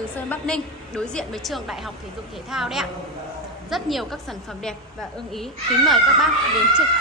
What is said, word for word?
Từ Sơn Bắc Ninh, đối diện với trường Đại học Thể dục Thể thao đấy ạ. Rất nhiều các sản phẩm đẹp và ưng ý. Kính mời các bác đến trực